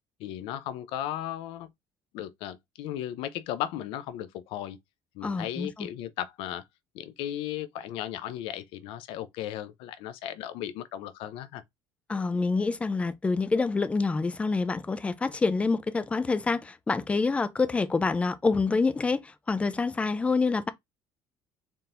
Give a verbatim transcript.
thì nó không có được, ờ, giống như mấy cái cơ bắp mình nó hông được phục hồi. Mình Ờ, đúng thấy, rồi. kiểu như, tập, ờ, những cái khoảng nhỏ nhỏ như vậy thì nó sẽ ô kê hơn, với lại nó sẽ đỡ bị mất động lực hơn á ha. Ờ, mình nghĩ rằng là từ những cái động lực nhỏ thì sau này bạn có thể phát triển lên một cái thời quãng thời gian, bạn cái, ờ, cơ thể của bạn, à, ổn với những cái khoảng thời gian dài hơn như là bạn